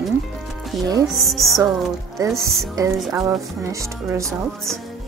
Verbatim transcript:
Yes, so this is our finished results.